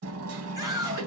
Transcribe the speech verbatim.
Now